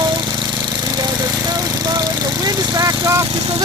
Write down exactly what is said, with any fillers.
the snow is blowing, the wind is backed off just a little